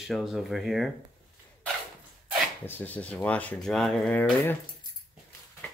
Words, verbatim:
Shows over here. This is just a washer dryer area.